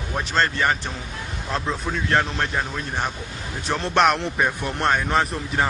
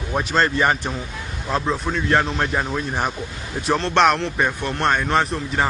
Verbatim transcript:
Watchman be anti home. Our brother, you are no majan when you have. It's your mobile, more perform. I know some.